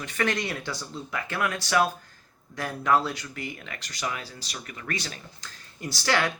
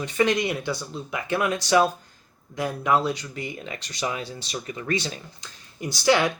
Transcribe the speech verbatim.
infinity and it doesn't loop back in on itself, then knowledge would be an exercise in circular reasoning. Instead,